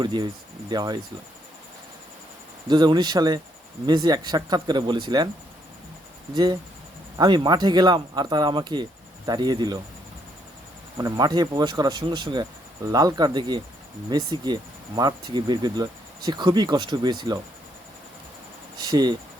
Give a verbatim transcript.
দিয়ে দেওয়া হয়েছিল। দু হাজার উনিশ সালে মেসি এক সাক্ষাৎকারে বলেছিলেন যে আমি মাঠে গেলাম আর তারা আমাকে তাড়িয়ে দিল। মানে মাঠে প্রবেশ করার সঙ্গে সঙ্গে লাল কার্ড দেখে মেসিকে মাঠ থেকে বের করে দিল। সে খুবই কষ্ট পেয়েছিল। সে